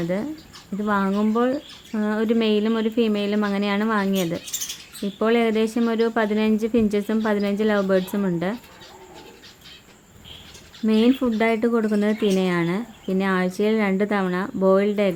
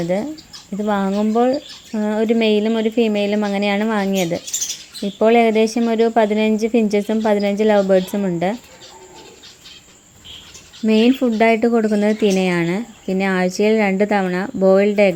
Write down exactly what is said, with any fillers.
ഇത് വാങ്ങുമ്പോൾ ഒരു മെയിലും ഒരു ഫീമെയിലും അങ്ങനെയാണ് വാങ്ങിയത്. ഇപ്പോൾ ഏകദേശം ഒരു പതിനഞ്ച് ഫിഞ്ചസും പതിനഞ്ച് ലവ് ബേർഡ്സും ഉണ്ട്. മെയിൻ ഫുഡായിട്ട് കൊടുക്കുന്നത് തിനയാണ്. പിന്നെ ആഴ്ചയിൽ രണ്ട് തവണ ബോയിൽഡ് എഗ്